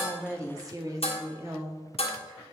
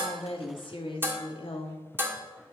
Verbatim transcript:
already seriously ill.